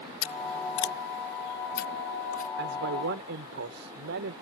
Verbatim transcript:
As by one impulse, many